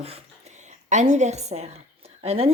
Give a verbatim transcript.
Anniversaire. Un anniversaire